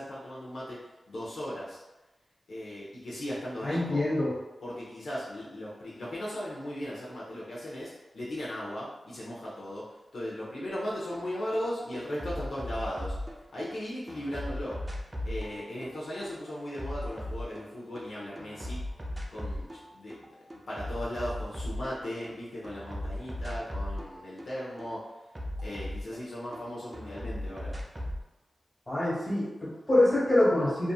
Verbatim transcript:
están tomando un mate dos horas eh, y que siga estando rico. Entiendo. Porque quizás los, los que no saben muy bien hacer mate lo que hacen es le tiran agua y se moja todo. Entonces los primeros mates son muy amargos y el resto están todos lavados. Hay que ir equilibrándolo. Eh, en estos años se puso muy de moda con los jugadores de fútbol y habla Messi con, de, para todos lados con su mate, viste, con la montañita, con el termo. Eh, quizás se hizo más famoso mundialmente ahora. Ay, sí, puede ser que lo conocí